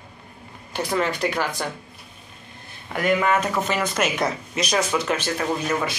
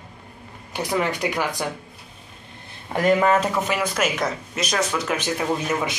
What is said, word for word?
Tak samo jak w tej klatce. Ale ma taką fajną sklejkę. Pierwszy raz spotkałem się z taką winą w Warszawie.